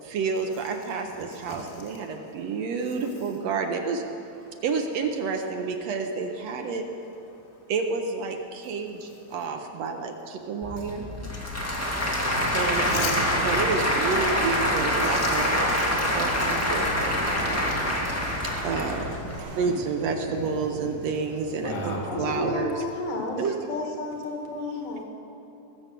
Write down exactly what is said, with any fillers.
fields, but I passed this house and they had a beautiful garden. It was it was interesting because they had it, it was like caged off by like chicken wire. And, um, but it was really beautiful. Uh, fruits and vegetables and things, and I think flowers.